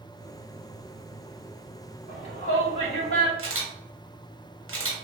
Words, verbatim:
Holy humanity!